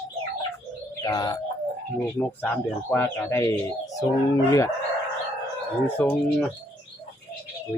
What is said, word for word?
ก็ลูกนกสามเดือนกว่าก็ได้ทรงเลือดหรือทรง